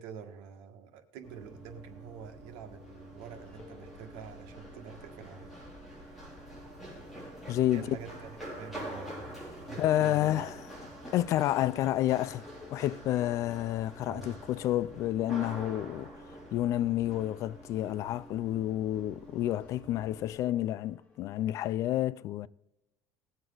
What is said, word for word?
تقدر آه، تجبر اللي قدامك ان هو يلعب الورقة اللي انت محتاجها علشان تقدر تقفل عليه. ايه جيد جدا. الحاجات التانية اللي ينفع نعملها؟ آه القراءة القراءة يا أخي، أحب آه قراءة الكتب لأنه ينمي ويغذي العقل وي- ويعطيك معرفة شاملة عن عن الحياة